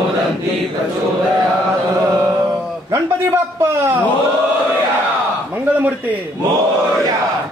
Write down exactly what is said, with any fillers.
Ganpati Bappa Morya, Mangalmurti Morya.